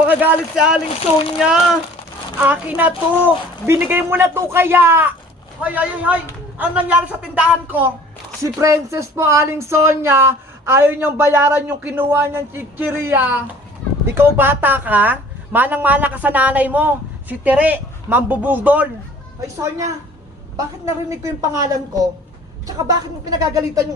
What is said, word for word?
Pagagalit si Aling Sonia. Akin na to. Binigay mo na to kaya. Hoy, hoy, hoy, hoy. Ano nangyari sa tindahan ko? Si Princess po, Aling Sonia, ayaw niyang bayaran yung kinuha niyang chichirya. Ikaw bata ka? Manang-mana ka sa nanay mo. Si Tere, mambubudol. Hoy Sonia, bakit narinig ko yung pangalan ko? Tsaka bakit mo pinagagalitan yung